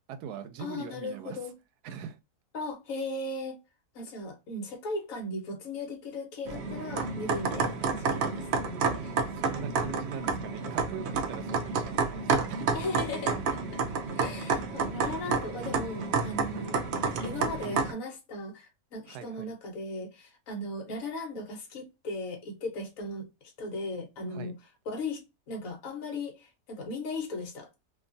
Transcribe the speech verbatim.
あとはジブああ、リはな見れます。るほど。あ、へえ。あ、じゃあ、うん、世界観に没入できる系だったら見るみたいな感じですかね。そんな感じなんですかね。かっこよく言ったらそうかもしれないですけど。まララランドはでも、あの、今まで話したな人のはいはい。中で、あの、ララランドが好きって言ってた人の人で、あの、はい。悪い、なんかあんまり、なんかみんないい人でした。